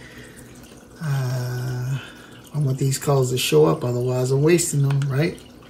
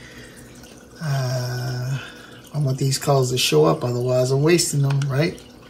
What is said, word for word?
Uh, I want these colors to show up, otherwise I'm wasting them, right?